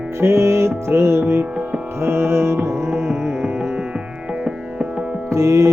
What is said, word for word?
क्षेत्र विठ्ठल